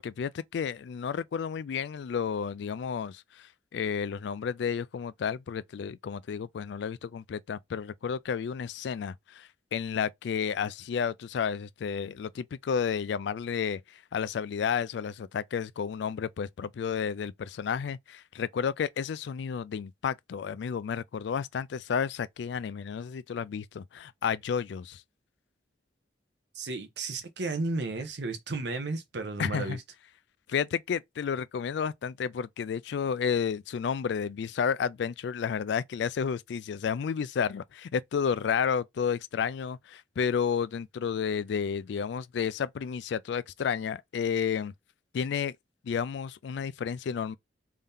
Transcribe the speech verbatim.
Que fíjate que no recuerdo muy bien lo, digamos, eh, los nombres de ellos como tal, porque te lo- como te digo, pues no la he visto completa, pero recuerdo que había una escena en la que hacía, tú sabes, este, lo típico de llamarle a las habilidades o a los ataques con un nombre pues propio de- del personaje. Recuerdo que ese sonido de impacto, amigo, me recordó bastante, ¿sabes? A qué anime, no sé si tú lo has visto, a JoJo's. Sí, sí sé qué anime es, he visto memes, pero no me lo he visto. Fíjate que te lo recomiendo bastante porque de hecho eh, su nombre de Bizarre Adventure, la verdad es que le hace justicia, o sea, es muy bizarro, es todo raro, todo extraño, pero dentro de, de digamos, de esa primicia toda extraña, eh, tiene, digamos, una diferencia enorme.